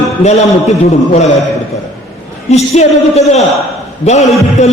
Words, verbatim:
ನೆಲ ಮುಟ್ಟಿ ದುಡಿದು ಒಳಗೆ ಹಾಕಿ ಬಿಡ್ತಾರೆ. ಇಷ್ಟೇ ಬದುಕದ ಗಾಳಿ ಬಿಟ್ಟಲ್ಲಿ